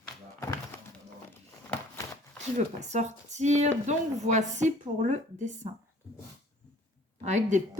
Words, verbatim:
qui ne veut pas sortir. Donc, voici pour le dessin. Avec des